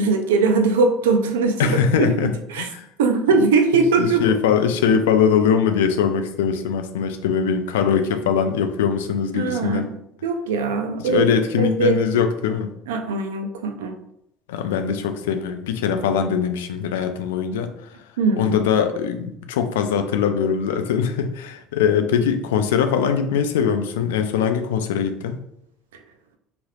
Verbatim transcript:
Gel hadi hop toplanırsın. Ne bilmiyorum. Şey falan, şey falan oluyor mu diye sormak istemiştim aslında, işte bebeğim karaoke falan yapıyor musunuz gibisinden. Ha, yok ya. Hiç öyle Böyle etkinlikleriniz etki... yok değil mi? Aa, yok. aa. Ha, ben de çok sevmiyorum. Bir kere falan denemişimdir hayatım boyunca. Hmm. Onda da e, çok fazla hatırlamıyorum zaten. E, peki konsere falan gitmeyi seviyor musun? En son hangi konsere gittin?